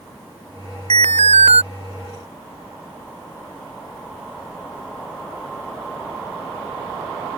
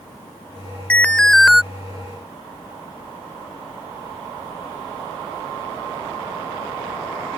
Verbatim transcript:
(no speech)